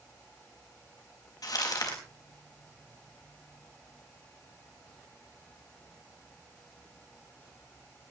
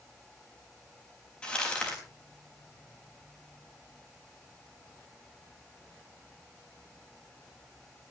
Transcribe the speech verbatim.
(no speech)